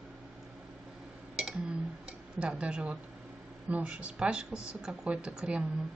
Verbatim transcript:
Да, даже вот нож испачкался, какой-то крем